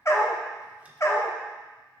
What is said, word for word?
(no speech)